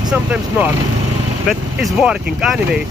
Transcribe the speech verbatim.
sometimes not, but it's working anyway.